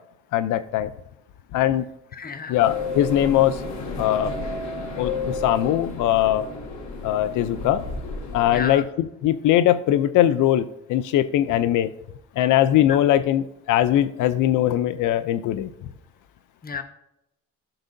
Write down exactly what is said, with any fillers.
at that time. And yeah, his name was uh, O- Osamu uh, uh, Tezuka, and Yeah. like he, he played a pivotal role in shaping anime. And as we know, like in as we as we know him uh, in today. Yeah.